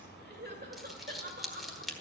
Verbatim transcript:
(no speech)